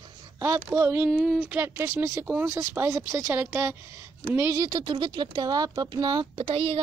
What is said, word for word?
आपको इन कैरेक्टर्स में से कौन सा स्पाई सबसे अच्छा लगता है? मुझे तो तुर्गत लगता है, आप अपना बताइएगा।